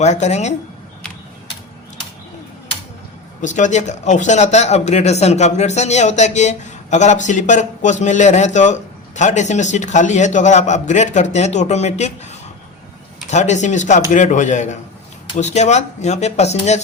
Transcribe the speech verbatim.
क्या करेंगे, उसके बाद एक ऑप्शन आता है अपग्रेडेशन का। अपग्रेडेशन ये होता है कि अगर आप स्लीपर कोच में ले रहे हैं तो थर्ड एसी में सीट खाली है, तो अगर आप अपग्रेड करते हैं तो ऑटोमेटिक थर्ड एसी में इसका अपग्रेड हो जाएगा। उसके बाद यहाँ पे पैसेंजर